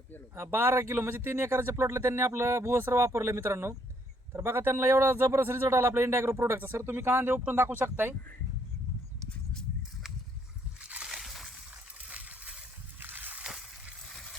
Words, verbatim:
बारा किलो म्हणजे तीन एकराच्या प्लॉटला त्यांनी आपलं भुवसर वापरलं मित्रांनो. तर बघा त्यांना एवढा जबरदस्त रिझल्ट आला आपल्या इंडिया ॲग्रो प्रोडक्टचा. सर तुम्ही कांदे उपटून दाखवू शकताय.